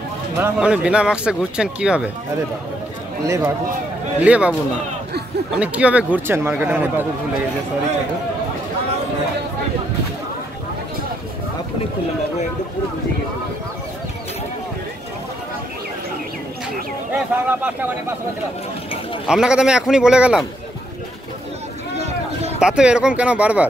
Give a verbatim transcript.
আপনি বিনা মাস্কে ঘুরছেন কিভাবে? আরে বাবু লে বাবু লে বাবু না, আপনি কিভাবে ঘুরছেন মার্কেটের মধ্যে? বাবু ভুলে গেছে, সরি ছোট। আপনি খুললেন বাবু, একদম পুরো বুঝে গেছে। আপনাকে তো আমি এখনই বলে গেলাম, তাতে এরকম কেন বারবার?